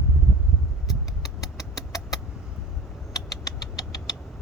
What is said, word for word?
(no speech)